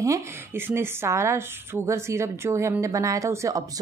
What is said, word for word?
हैं, इसने सारा शुगर सिरप जो है हमने बनाया था उसे ऑब्जॉर्ब